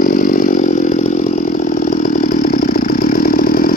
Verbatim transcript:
(no speech)